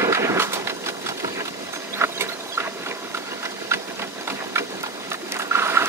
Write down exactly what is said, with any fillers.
(no speech)